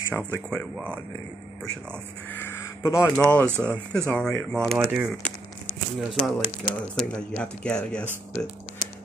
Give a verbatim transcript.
shower for quite a while. I didn't brush it off. But all in all, it's a it's alright model. I didn't, you know, it's not like a thing that you have to get, I guess. But